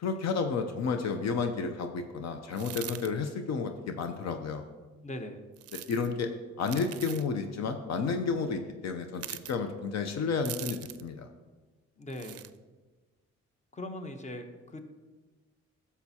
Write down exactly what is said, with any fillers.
그렇게 하다 보면 정말 제가 위험한 길을 가고 있거나 잘못된 선택을 했을 경우가 되게 많더라고요. 네네. 네, 이런 게 아닐 경우도 있지만 맞는 경우도 있기 때문에 전 직감을 굉장히 신뢰하는 편이 됐습니다. 네. 그러면은 이제 그